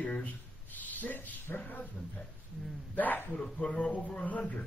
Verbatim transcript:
years since her husband passed. Mm. That would have put her over a hundred.